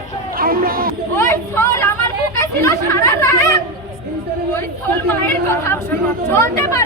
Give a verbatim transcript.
ওই ছোল আমার বুকে ছিল সারা রাত, ওই ছোল মায়ের কথা বলতে পারে।